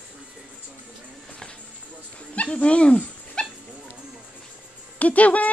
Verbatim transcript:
Get him! Get the win!